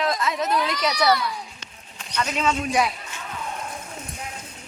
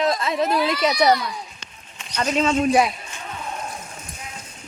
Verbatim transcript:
Akhirnya dulu kaca mah. Apa lima bunda?